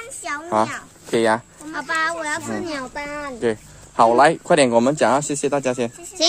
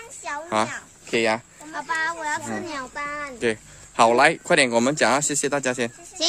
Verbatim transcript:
小鸟。可以啊。爸爸，我要吃鸟蛋。对，好，来，快点，我们讲啊，谢谢大家先。谢谢。